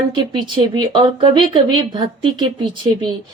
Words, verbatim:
के पीछे भी और कभी कभी भक्ति के पीछे भी